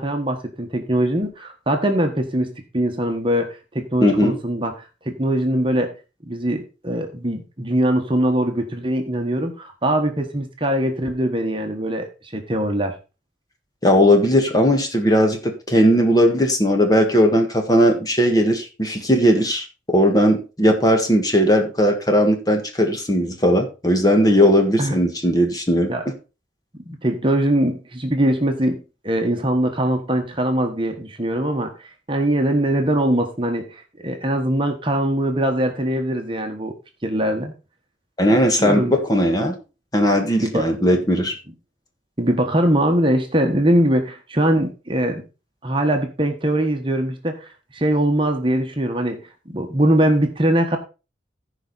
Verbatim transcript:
falan bahsettin teknolojinin. Zaten ben pesimistik bir insanım böyle teknoloji Hı hı. konusunda. Teknolojinin böyle bizi e, bir dünyanın sonuna doğru götürdüğüne inanıyorum. Daha bir pesimistik hale getirebilir beni yani böyle şey teoriler. Ya olabilir ama işte birazcık da kendini bulabilirsin orada. Belki oradan kafana bir şey gelir, bir fikir gelir. Oradan yaparsın bir şeyler, bu kadar karanlıktan çıkarırsın bizi falan. O yüzden de iyi olabilir senin için diye düşünüyorum. Ya teknolojinin hiçbir gelişmesi e, insanlığı karanlıktan çıkaramaz diye düşünüyorum ama yani yine de ne- neden olmasın hani e, en azından karanlığı biraz erteleyebiliriz yani bu fikirlerle. Hani yani sen bir Bilmiyorum. bak ona ya. Fena değil Ba- yani Black Mirror. Bir bakarım abi de işte dediğim gibi şu an e, hala Big Bang Teori izliyorum işte şey olmaz diye düşünüyorum. Hani bu- bunu ben bitirene kadar